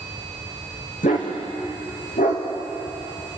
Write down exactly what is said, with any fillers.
(no speech)